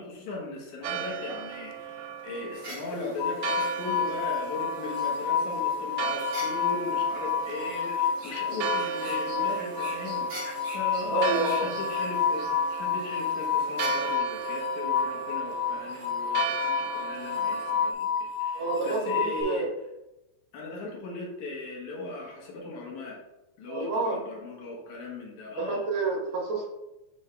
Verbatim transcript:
خصوصا ان الثانويه بدري يعني الثانويه الاعداديه بتاعت كله بقى بروح من المدرسه وندخل على السور ومش عارف ايه مش هقول الولاد التانيين فا شديت حيلي في شديت حيلي في ثالثه ثانوي وذاكرت وربنا وفقني ودخلت كليه انا عايز بس انا دخلت كليه اللي هو حاسبات ومعلومات اللي هو تبع والله البرمجه وكلام من ده اه دخلت تخصص